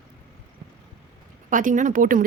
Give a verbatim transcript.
பார்த்தீங்கன்னா நான் போட்டு முடி